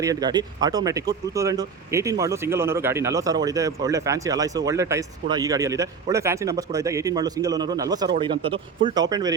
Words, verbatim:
Variant ಗಾಡಿ automatic two thousand eighteen ಮಾಡಲು single owner ಗಾಡಿ ನಲ್ವತ್ತು ಸಾವಿರ ಓಡಿದೆ. ಒಳ್ಳೆ ಫ್ಯಾನ್ಸಿ ಅಲೈಸು ಒಳ್ಳೆ ಟೈಸ್ ಕೂಡ ಈ ಗಾಡಿಯಲ್ಲಿದೆ. ಒಳ್ಳೆ ಫ್ಯಾನ್ಸಿ ನಂಬರ್ಸ್ ಕೂಡ ಇದೆ. ಏಯ್ಟೀನ್ ಮಾಡಲು ಸಿಂಗಲ್ ಓನರು ನಲ್ವತ್ತು ಸಾವಿರ ಓಡಿರೋಂಥದ್ದು ಫುಲ್ ಟಾಪ್ ಆ್ಯಂಡ್ ವೇರಿಯಂಟ್